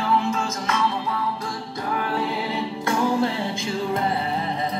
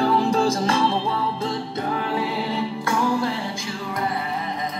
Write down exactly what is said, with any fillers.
Numbers on the wall, but darling, it don't match you right.